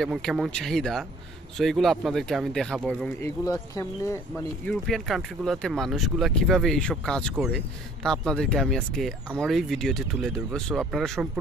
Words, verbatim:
এবং কেমন চাহিদা, সো এগুলো আপনাদেরকে আমি দেখাবো এবং এগুলো কেমনে মানে ইউরোপিয়ান কান্ট্রিগুলোতে মানুষগুলো কিভাবে এইসব কাজ করে তা আপনাদেরকে আমি আজকে আমার এই ভিডিওতে তুলে ধরবো। সো আপনারা সম্পূর্ণ